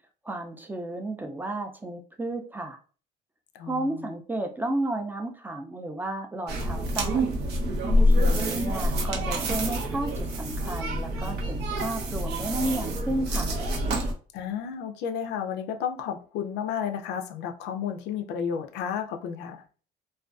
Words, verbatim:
ความชื้นหรือว่าชนิดพืชค่ะอ๋อพร้อมสังเกตร่องรอยน้ำขังหรือว่ารอยเท้าสัตว์วิธีนี้เนี่ยก็จะช่วยให้คาดจุดสำคัญแล้วก็เห็นภาพรวมได้แม่นยำขึ้นค่ะอาโอเคเลยค่ะวันนี้ก็ต้องขอบคุณมากๆเลยนะคะสำหรับข้อมูลที่มีประโยชน์ค่ะขอบคุณค่ะ